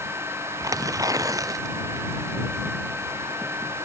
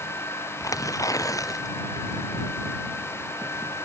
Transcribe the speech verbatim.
(no speech)